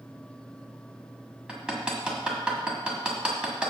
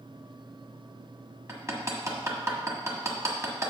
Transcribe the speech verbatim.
(no speech)